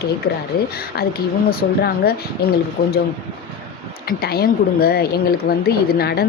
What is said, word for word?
கேட்குறாரு. அதுக்கு இவங்க சொல்கிறாங்க, எங்களுக்கு கொஞ்சம் டைம் கொடுங்க, எங்களுக்கு வந்து இது நடந்து